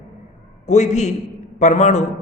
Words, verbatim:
कोई भी परमाणु